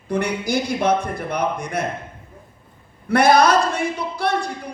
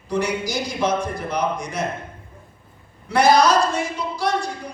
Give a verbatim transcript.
तूने एक ही बात से जवाब देना है, मैं आज नहीं तो कल जीतूंगा।